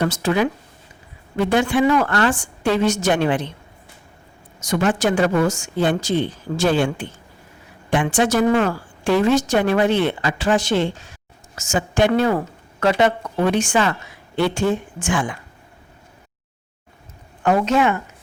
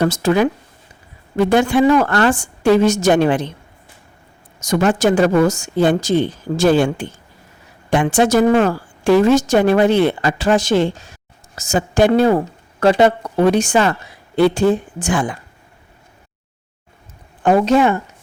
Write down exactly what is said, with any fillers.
उत्तम स्टुडंट. विद्यार्थ्यांनो, आज तेवीस जानेवारी सुभाषचंद्र बोस यांची जयंती. त्यांचा जन्म तेवीस जानेवारी अठराशे सत्त्याण्णव कटक ओरिसा येथे झाला. अवघ्या